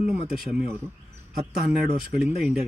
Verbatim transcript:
ಮತ್ತು ಶಮಿ ಅವರು ಹತ್ತು ಹನ್ನೆರಡು ವರ್ಷಗಳಿಂದ ಇಂಡಿಯಾ